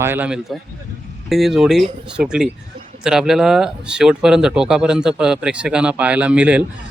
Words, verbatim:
पाहायला मिळतो आहे। ती जोडी सुटली तर आपल्याला शेवटपर्यंत टोकापर्यंत प्रेक्षकांना पाहायला मिळेल।